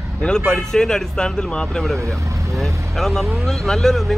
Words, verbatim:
നിങ്ങൾ പഠിച്ചതിന്റെ അടിസ്ഥാനത്തിൽ മാത്രം ഇവിടെ വരിക. കാരണം നല്ലൊരു